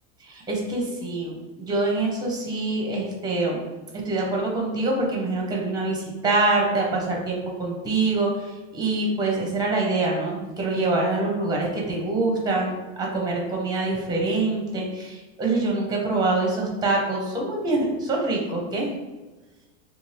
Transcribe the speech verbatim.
Es que sí, yo en eso sí, este, estoy de acuerdo contigo porque imagino que él vino a visitarte, a pasar tiempo contigo y pues esa era la idea, ¿no? Que lo llevaras a los lugares que te gustan, a comer comida diferente. Oye, yo nunca he probado esos tacos, son muy bien, son ricos, ¿qué?